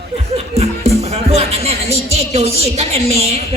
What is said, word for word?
พวกอันนั้นอันนี้เจ๊โจยี่ก็เป็นแม่